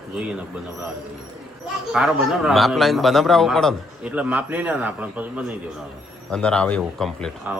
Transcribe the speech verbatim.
જોઈએ ને બનાવડાવે સારો બનાવડાવે માપ લાઈન બનાવડાવવો પડે ને એટલે માપ લઈ લેવાના આપણે પછી બનાવી દેવાનું અંદર આવે એવું કમ્પ્લીટ.